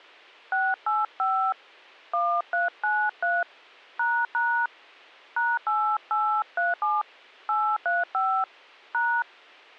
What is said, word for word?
(no speech)